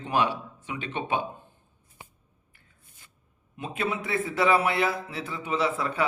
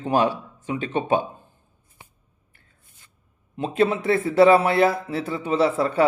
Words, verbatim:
ಕುಮಾರ್ ಸುಂಟಿಕೊಪ್ಪ. ಮುಖ್ಯಮಂತ್ರಿ ಸಿದ್ದರಾಮಯ್ಯ ನೇತೃತ್ವದ ಸರ್ಕಾರ